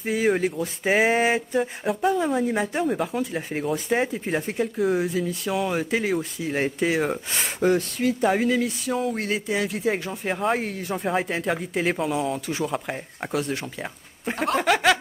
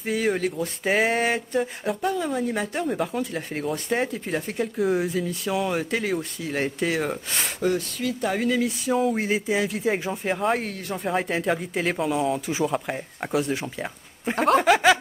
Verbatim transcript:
fait euh, les grosses têtes. Alors pas vraiment animateur, mais par contre il a fait les grosses têtes et puis il a fait quelques émissions euh, télé aussi. Il a été euh, euh, suite à une émission où il était invité avec Jean Ferrat. Et Jean Ferrat était interdit de télé pendant toujours après à cause de Jean-Pierre. Ah bon?